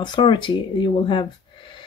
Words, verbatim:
authority, you will have